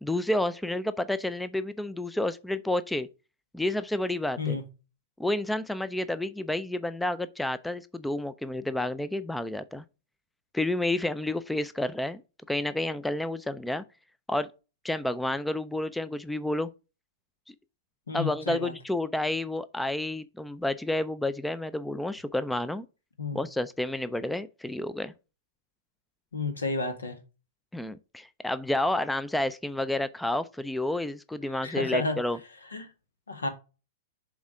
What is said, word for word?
दूसरे हॉस्पिटल का पता चलने पे भी तुम दूसरे हॉस्पिटल पहुंचे, ये सबसे बड़ी बात है। हुँ। वो इंसान समझ गया तभी कि भाई ये बंदा अगर चाहता, इसको दो मौके मिलते भागने के, भाग जाता। फिर भी मेरी फैमिली को फेस कर रहा है, तो कहीं न कहीं अंकल ने वो समझा। और चाहे भगवान का रूप बोलो, चाहे कुछ भी बोलो, अब हुँ, सही अंकल को जो बात है। चोट आई वो आई, तुम बच गए, वो बच गए, मैं तो बोलूँगा शुक्र मानो, हुँ, बहुत सस्ते में निपट गए, फ्री हो गए। हुँ, सही बात है। हुँ, अब जाओ आराम से आइसक्रीम वगैरह खाओ, फ्री हो, इसको दिमाग से रिलैक्स करो। हाँ।